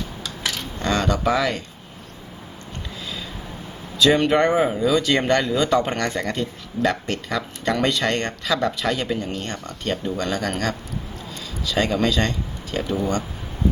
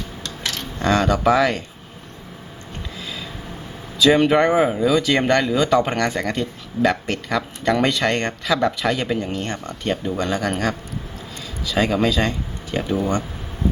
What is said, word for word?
อ่าต่อไป จี เอ็ม Driver หรือ จี เอ็ม Drive หรือเตาพลังงานแสงอาทิตย์แบบปิดครับยังไม่ใช้ครับถ้าแบบใช้จะเป็นอย่างนี้ครับเอาเทียบดูกันแล้วกันครับใช้กับไม่ใช้เทียบดูครับ